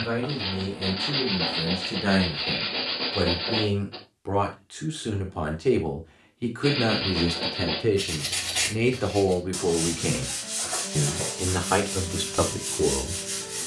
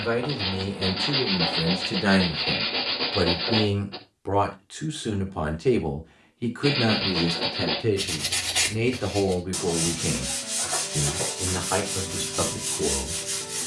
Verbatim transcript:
invited me and two of my friends to dine with him, but it being brought too soon upon table, he could not resist the temptation, and ate the whole before we came. In the height of this public quarrel,